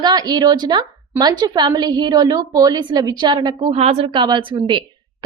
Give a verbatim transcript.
ఈ రోజున మంచి ఫ్యామిలీ హీరోలు పోలీసుల విచారణకు హాజరు కావాల్సి ఉంది.